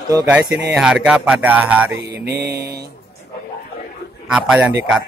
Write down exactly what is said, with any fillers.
Tuh guys, ini harga pada hari ini apa yang dikatakan